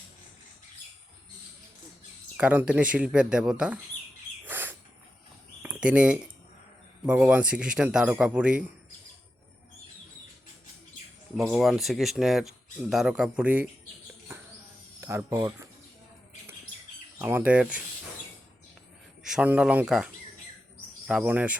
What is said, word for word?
কারণ তিনি শিল্পের দেবতা। তিনি ভগবান শ্রীকৃষ্ণের দ্বারকাপুরী ভগবান শ্রীকৃষ্ণের দ্বারকাপুরী তারপর আমাদের স্বর্ণলঙ্কা, রাবণের